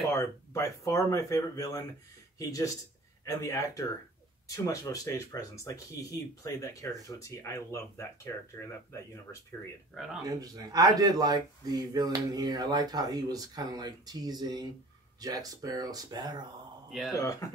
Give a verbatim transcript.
Far, by far my favorite villain. He just, and the actor, too much of a stage presence. Like, he he played that character to a T. I love that character in that, that universe, period. Right on. Interesting. I did like the villain here. I liked how he was kind of like teasing Jack Sparrow. Sparrow. Yeah. Uh,